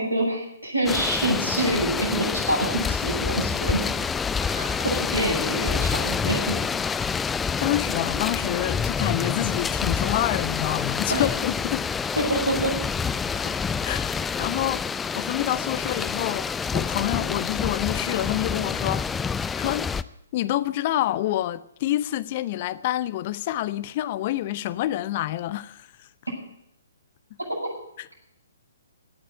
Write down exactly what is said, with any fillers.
过天气当时啊，当时就感觉自己挺中二的，你知道吗？就然后我分配到宿舍以后，朋友我就是我那个室友，他们就跟我说说你都不知道，我第一次见你来班里，我都吓了一跳，我以为什么人来了。